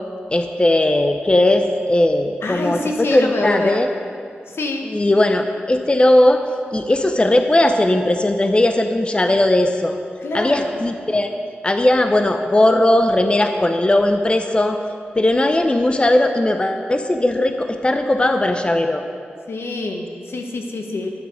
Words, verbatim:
este, que es eh, Ay, como sí, si fuese sí, lo veo, lo original veo. de y Sí, bueno, este logo, y eso se re puede hacer impresión tres D y hacerte un llavero de eso. Había claro. stickers, había, bueno, gorros, remeras con el logo impreso, pero no había ningún llavero y me parece que es re co- está recopado para llavero. Sí, sí, sí, sí, sí.